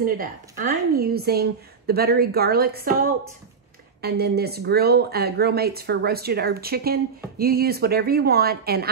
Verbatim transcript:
it up. I'm using the buttery garlic salt and then this grill, uh, Grill Mates for roasted herb chicken. You use whatever you want, and